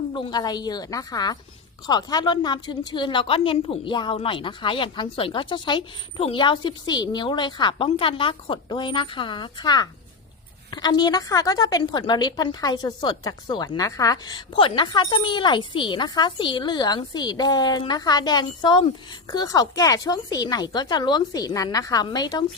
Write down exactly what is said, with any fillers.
บำรุงอะไรเยอะนะคะขอแค่รดน้ำชื้นๆแล้วก็เน้นถุงยาวหน่อยนะคะอย่างทางสวนก็จะใช้ถุงยาวสิบสี่นิ้วเลยค่ะป้องกันรากขดด้วยนะคะค่ะอันนี้นะคะก็จะเป็นผลเมล็ดพันธุ์ไทยสดๆจากสวนนะคะผลนะคะจะมีหลายสีนะคะสีเหลืองสีแดงนะคะแดงส้มคือเขาแก่ช่วงสีไหนก็จะร่วงสีนั้นนะคะไม่ต้อง